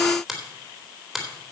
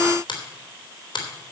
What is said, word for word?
(no speech)